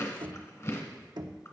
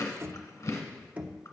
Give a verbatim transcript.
(no speech)